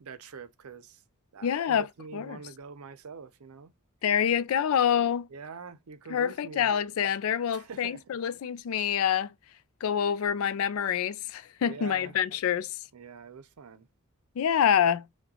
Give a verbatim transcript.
that trip because yeah, of course, me want to go myself. You know. There you go. Yeah, you perfect, Alexander. Well, thanks for listening to me uh, go over my memories and yeah. my adventures. Yeah, it was fun. Yeah.